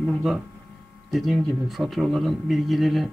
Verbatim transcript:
Burada dediğim gibi faturaların bilgileri